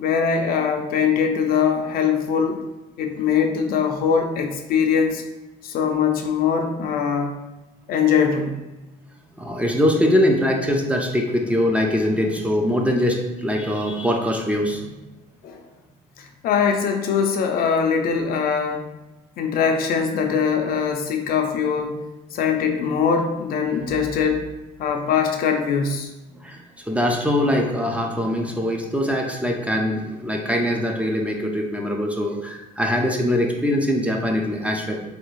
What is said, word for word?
where I uh, painted to the helpful. It made to the whole experience so much more uh, enjoyable. Uh, it's those little interactions that stick with you, like, isn't it? So, more than just like uh, podcast views. Uh, it's a choose uh, little uh, interactions that uh, uh, seek of you, cite it more than just uh, past card views. So that's so like uh, heartwarming. So it's those acts like can like kindness that really make your trip memorable. So I had a similar experience in Japan as well.